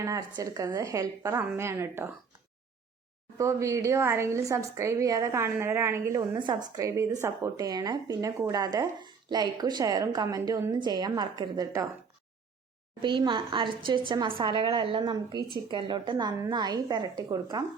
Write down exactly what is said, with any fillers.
ഞാൻ അരച്ചെടുക്കുന്നത്. ഹെൽപ്പർ അമ്മയാണ് കേട്ടോ. അപ്പോൾ വീഡിയോ ആരെങ്കിലും സബ്സ്ക്രൈബ് ചെയ്യാതെ കാണുന്നവരാണെങ്കിൽ ഒന്ന് സബ്സ്ക്രൈബ് ചെയ്ത് സപ്പോർട്ട് ചെയ്യണേ. പിന്നെ കൂടാതെ ലൈക്കും ഷെയറും കമൻറ്റും ഒന്നും ചെയ്യാൻ മറക്കരുത് കേട്ടോ. അപ്പോൾ ഈ അരച്ചു വെച്ച മസാലകളെല്ലാം നമുക്ക് ഈ ചിക്കനിലോട്ട് നന്നായി പുരട്ടി കൊടുക്കാം.